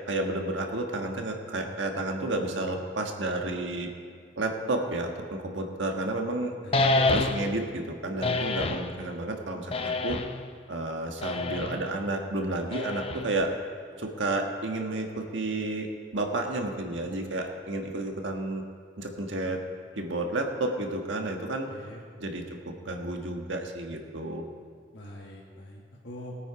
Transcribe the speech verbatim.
Kayak bener-bener aku tuh tangan tuh nge kayak kayak tangan tuh nggak bisa lepas dari laptop ya ataupun komputer karena memang aku harus ngedit gitu kan dan itu nggak memungkinkan banget kalau misalkan aku, eee, sambil ada anak. Belum lagi anak tuh kayak suka ingin mengikuti bapaknya mungkin ya, jadi kayak ingin ikut-ikutan pencet-pencet keyboard laptop gitu kan. Nah itu kan Oke. jadi cukup ganggu juga sih gitu. Baik baik, aku